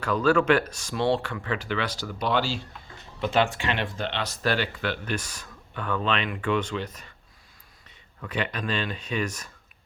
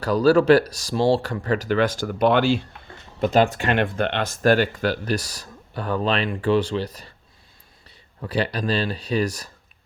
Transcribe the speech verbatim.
a little bit small compared to the rest of the body, but that's kind of the aesthetic that this uh, line goes with. Okay, and then his